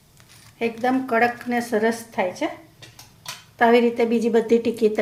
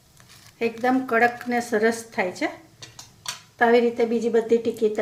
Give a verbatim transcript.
એકદમ કડક ને સરસ થાય છે. તો આવી રીતે બીજી બધી ટિક્કી